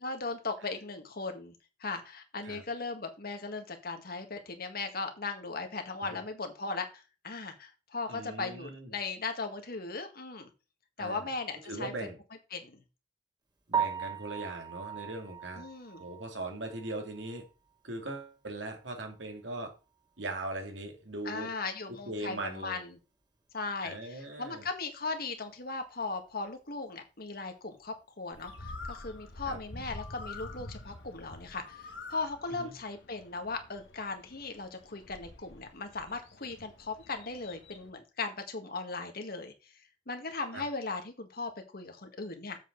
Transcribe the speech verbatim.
ก็โดนตกไปอีก หนึ่ง คนค่ะ อันครนี้ับ ก็เริ่มแบบ แม่ก็เริ่มจัดการใช้ แต่ทีเนี้ยแม่ก็นั่งดู iPad ทั้งอวัืน แลอฮ้วึ ไม่บ่นพ่อแล้ว อา พ่ออืก็จะไปอยู่ในม หน้าจอมือถือ อืม แตอ่า ่ว่าแม่เนี่ยก็ถจะือใช้ว่าแเบฟ่ง ซบุ๊กไม่เป็น แบ่งกันคนละอย่างเนาะ ในเรื่องของกาอืร โอ้ม โฮ พอสอนไปทีเดียวทีนี้ คือ ก็ เป็นแล้ว พอทำเป็นก็ยาวแล้วทีนี้ ดูอา อยู่มุมใครมมุมมนเลย ัน ใช่ อแล้วมันก็า มีข้อดีตรงที่ว่า พอ พอลูก ๆ เนี่ยมี ไลน์ กลุ่มครอบครัวเนาะ ก็คือมีพ่อ มครับ ีแม่ แล้วก็มีลูก ๆ เฉพาะกลุ่มเราเนี่ยค่ะ พ่อเขาก็อืเอริ่ฮึ มใช้เป็นนะว่า เออ การที่เราจะคุยกันในกลุ่มเนี่ย มันสามารถคุยกันพร้อมกันได้เลย เป็นเหมือนการประชุมออนไลน์ได้เลย มันก็ทคำใรหั้บ เวลาที่คุณพ่อไปคุยกับคนอื่นเนี่ย